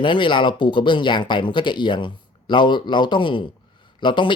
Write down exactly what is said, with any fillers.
นั้นเวลาเราปูกระเบื้องยางไปมันก็จะเอียงเราเราต้องเราต้องไม่